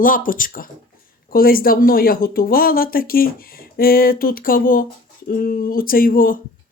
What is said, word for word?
Лапочка. Колись давно я готувала такий е, тут каво, е, оцей во